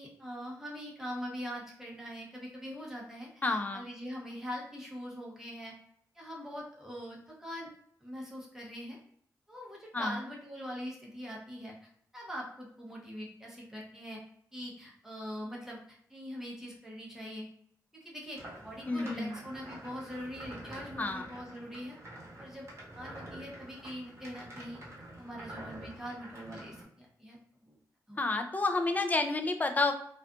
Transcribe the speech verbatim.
अ, हमें ये काम अभी आज करना है, कभी-कभी हो जाता है। मान हाँ, लीजिए हमें हेल्थ इश्यूज़ हो गए हैं या हम बहुत अ, थकान महसूस कर रहे हैं, तो वो जो हाँ। टाल-मटोल वाली स्थिति आती है, तब आप खुद को मोटिवेट कैसे करते हैं कि अ, मतलब नहीं हमें ये चीज़ करनी चाहिए? क्योंकि देखिए बॉडी को हुँ, रिलैक्स होना भी बहुत ज़रूरी है, रिचार्ज होना भी हाँ, बहुत ज़रूरी है और जब थकान होती है तभी कहीं न कहीं न कहीं हमारा जो मन में टाल-मटोल वाली स्थिति आती है, तो वो होता है। हाँ, तो हमें ना जेनुइनली पता